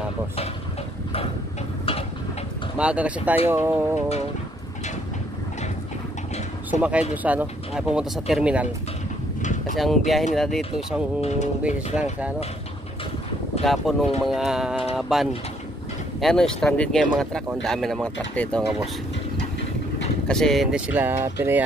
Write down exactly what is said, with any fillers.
Tapos maaga kasi tayo sumakay doon sa ano, ay pumunta sa terminal. Kasi ang biyahe nila dito isang beses lang sa ano, gapon ng mga van. Ayan o, stranded ngayon mga truck. Ang dami ng mga truck dito nga boss. Kasi hindi sila pinaya